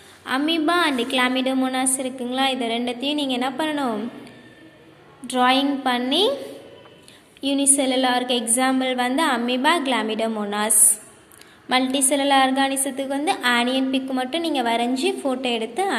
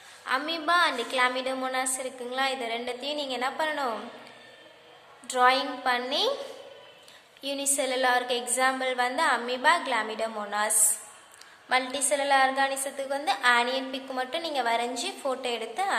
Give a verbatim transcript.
Amoeba and Chlamydomonas இருக்குங்களா, இதை ரெண்டத்தையும் நீங்கள் என்ன பண்ணணும், ட்ராயிங் பண்ணி யூனிசெல்லுலாருக்கு எக்ஸாம்பிள் வந்து அமீபா கிளாமிடோமோனாஸ். மல்டி செல்லுலார் ஆர்கானிசத்துக்கு வந்து ஆனியன் பிக் மட்டும் நீங்கள் வரைஞ்சி ஃபோட்டோ எடுத்து